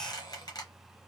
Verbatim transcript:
(no speech)